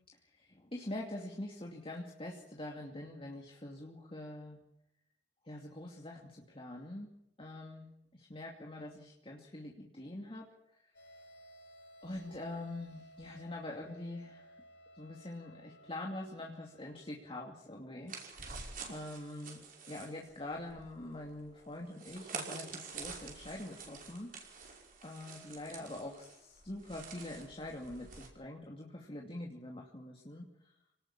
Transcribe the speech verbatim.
Ich merke, dass ich nicht so die ganz Beste darin bin, wenn ich versuche, ja, so große Sachen zu planen. Ähm, ich merke immer, dass ich ganz viele Ideen habe und, ähm, ja, dann aber irgendwie so 'n bisschen ich plane was und dann pass entsteht Chaos irgendwie. Ähm, ja, und jetzt grade haben mein Freund und ich 'ne relativ große Entscheidung getroffen, äh, die leider aber auch super viele Entscheidungen mit sich bringt und super viele Dinge, die wir machen müssen.